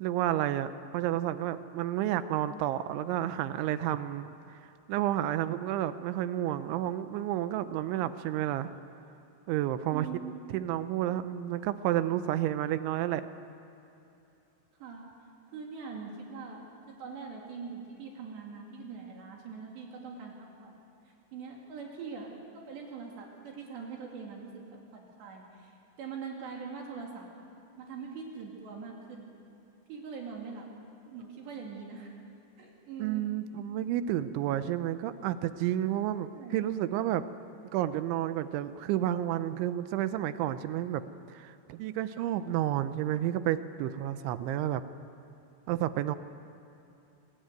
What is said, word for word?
เรียกว่าอะไรอ่ะพอจับโทรศัพท์ก็แบบมันไม่อยากนอนต่อแล้วก็หาอะไรทำแล้วพอหาอะไรทำปุ๊บก็แบบไม่ค่อยง่วงแล้วพอไม่ง่วงมันก็แบบนอนไม่หลับใช่ไหมล่ะเออแบบพอมาคิดที่น้องพูดแล้วมันก็พอจะรู้สาเหตุมาเล็กน้อยแล้วแหละค่ะคือเนี่ยหนูคิดว่าคือตอนแรกอะจริงอยู่ที่พี่ทำงานมาพี่เหนื่อยล้าใช่ไหมแล้วพี่ก็ต้องการพักผ่อนทีเนี้ยก็เลยพี่อะก็ไปเล่นโทรศัพท์เพื่อที่จะทำให้ตัวเองรู้สึกแบบผ่อนคลายแต่มันกลายเป็นว่าโทรศัพท์มาทำให้พี่ตื่นตัวมากขึ้นพี่ก็เลยนอนไม่หลับหนูคิดว่าอย่างนี้นะอืมทำให้พี่ตื่นตัวใช่ไหมก็อาจจะจริงเพราะว่าแบบพี่รู้สึกว่าแบบก่อนจะนอนก่อนจะคือบางวันคือมันจะเป็นสมัยก่อนใช่ไหมแบบพี่ก็ชอบนอนใช่ไหมพี่ก็ไปดูโทรศัพท์แล้วก็แบบเอาโทรศัพท์ไปนอน